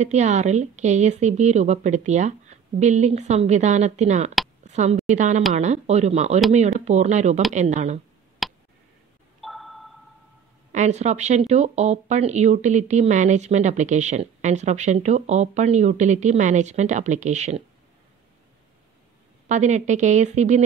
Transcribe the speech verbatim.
രണ്ടായിരത്തി ആറിൽ K S E B രൂപപ്പെടുത്തിയ ബില്ലിംഗ് സംവിധാനത്തിന സംവിധാനമാണ് ഒരുമ. ഒരുമയുടെ പൂർണ്ണരൂപം എന്താണ്? Answer option to, open utility management application. Answer option to, open utility management application. പതിനെട്ട് കെ എസ് ഇ ബി